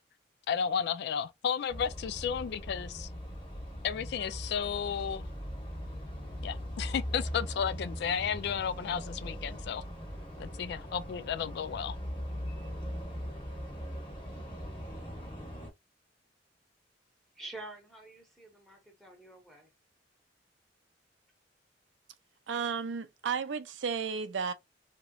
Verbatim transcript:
I don't want to, you know, hold my breath too soon because everything is so, yeah. that's, that's all I can say. I am doing an open house this weekend, so let's see. Hopefully that'll go well. Sharon, how are you seeing the market down your way? Um, I would say that